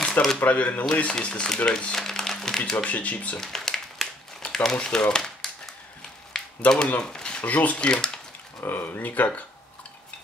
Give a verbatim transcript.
Старый проверенный Лейс, если собираетесь купить вообще чипсы. Потому что довольно жесткие, э, никак